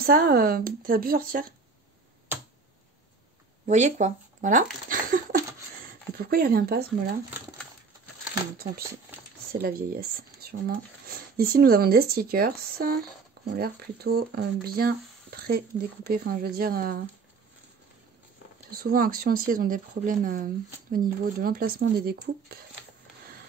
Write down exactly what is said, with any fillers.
Ça, euh, ça va plus sortir. Vous voyez quoi? Voilà. Mais pourquoi il revient pas ce mot-là? Bon, tant pis. C'est la vieillesse, sûrement. Ici, nous avons des stickers qui ont l'air plutôt euh, bien pré-découpés. Enfin, je veux dire... Euh, souvent, Action aussi, ils ont des problèmes euh, au niveau de l'emplacement des découpes.